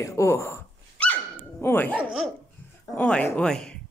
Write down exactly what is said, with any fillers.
Ох. Ой. Ой, ой.